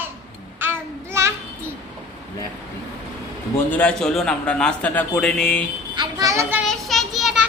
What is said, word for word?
Black টি black টি। বন্ধুরা চলুন আমরা নাস্তাটা করে নিই আর ভালো করে সাজিয়ে